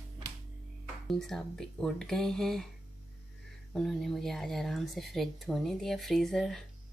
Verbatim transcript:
साहब भी उठ गए हैं, उन्होंने मुझे आज आराम से फ्रिज धोने दिया, फ्रीज़र